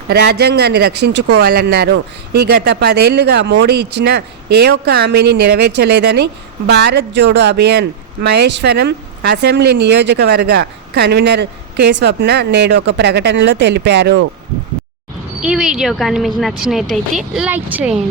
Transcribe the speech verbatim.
రాజ్యాంగాన్ని రక్షించుకోవాలన్నారు. ఈ గత పదేళ్లుగా మోడీ ఇచ్చిన ఏ ఒక్క హామీని నెరవేర్చలేదని భారత్ జోడో అభియాన్ మహేశ్వరం అసెంబ్లీ నియోజకవర్గ కన్వీనర్ కె స్వప్న నేడు ఒక ప్రకటనలో తెలిపారు. ఈ వీడియో కానీ మీకు నచ్చినట్టయితే లైక్ చేయండి.